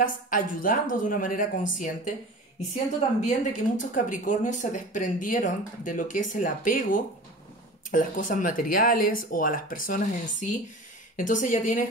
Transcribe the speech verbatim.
estás ayudando de una manera consciente. Y siento también de que muchos Capricornios se desprendieron de lo que es el apego a las cosas materiales o a las personas en sí. Entonces ya tienes